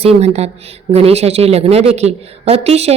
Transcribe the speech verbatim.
असे म्हणतात. गणेशाचे लग्न देखील अतिशय